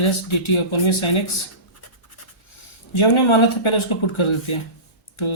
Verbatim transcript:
Plus D T अपन में sine x. जो हमने माना था पहले उसको पुट कर देते हैं। तो